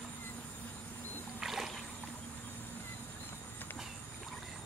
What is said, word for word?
(no speech)